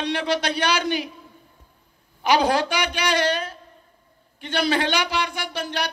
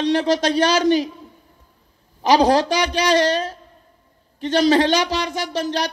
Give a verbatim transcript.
बोलने को तैयार नहीं। अब होता क्या है कि जब महिला पार्षद बन जाती